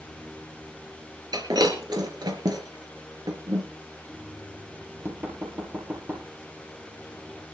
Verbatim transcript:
(no speech)